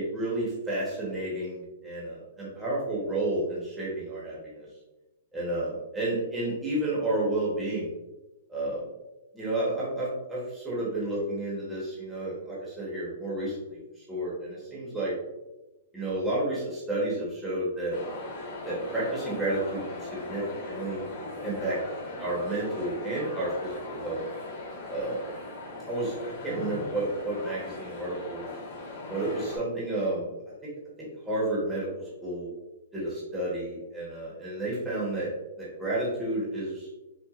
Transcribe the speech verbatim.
really fascinating and uh, and powerful role in shaping our happiness and um and and even our well-being. Um, you know, I- I've I've I've sort of been looking into this, you know, like I said here more recently for sure, and it seems like you know a lot of recent studies have showed that that practicing gratitude can significantly impact our mental and our physical health. Um, I was I can't remember what what magazine article, but it was something. Um, I think I think Harvard Medical School did a study, and uh, and they found that that gratitude is